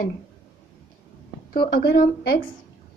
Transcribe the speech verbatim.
n। तो अगर हम x